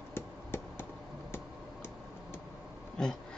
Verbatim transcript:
네.